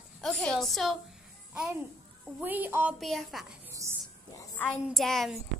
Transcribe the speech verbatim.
Okay, so, so um, we are B F Fs. Yes. And um,